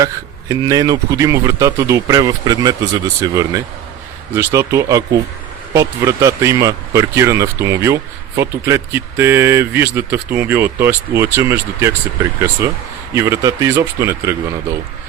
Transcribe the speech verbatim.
не е необходимо вратата да опре в предмета, за да се върне, защото ако под вратата има паркиран автомобил, фотоклетките виждат автомобила, т.е. лъча между тях се прекъсва и вратата изобщо не тръгва надолу.